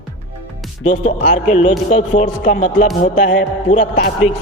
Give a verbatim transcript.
दोस्तों archaeological source का मतलब होता है पूरा तात्विक